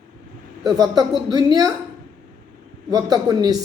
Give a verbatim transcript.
ഫത്തഖു ദുനിയ വത്തഖു